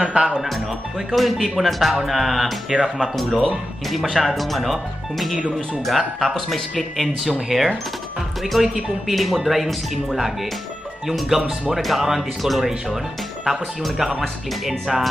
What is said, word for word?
ng tao na ano, kung ikaw yung tipo ng tao na hirap matulog, hindi masyadong ano, humihilom yung sugat, tapos may split ends yung hair, kung ikaw yung tipong pili mo dry yung skin mo lagi, yung gums mo nagkakaroon ng discoloration, tapos yung nagkakaroon ng split ends sa